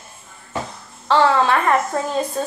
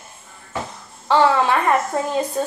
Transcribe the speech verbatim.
Um, I have plenty of sisters.